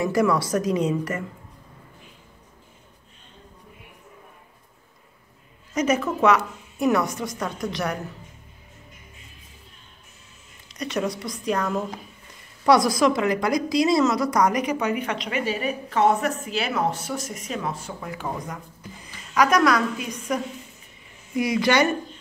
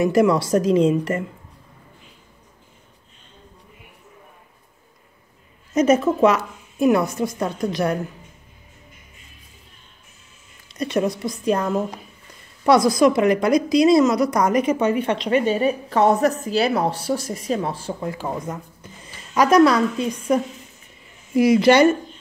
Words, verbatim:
niente mossa di niente. Ed ecco qua il nostro start gel e ce lo spostiamo. Poso sopra le palettine in modo tale che poi vi faccio vedere cosa si è mosso, se si è mosso qualcosa. Adamantis, il gel